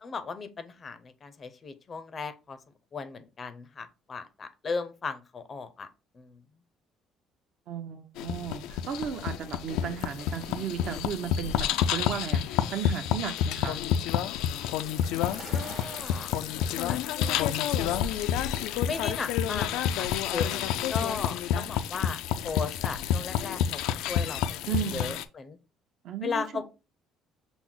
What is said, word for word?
ต้องบอกว่ามีปัญหาในการใช้ชีวิตช่วงแรกพอสมควรเหมือนกันค่ะกว่าจะเริ่มฟังเขาออกอะอืมอ๋อก็คืออาจจะแบบมีปัญหาในการใช้ชีวิตแต่ก็คือมันเป็นแบบเขาเรียกว่าอะไรอะปัญหาที่หนักไหมคะこんにちはこんにちはこんにちは 저는 こんにち 한국에서 は 왔습니다. 이곳 ไม่ได้หนักมาก 바르셀로나가 ค่ะ 너무 คือก็ 아름답고 ต้องบ 좋았습니다. อกว่าโค้ชอะช่วงแรกๆเขาก็ช่วยเราค่อนอืข้างมเยอะเหมือนอืมเวลาเขาช่วย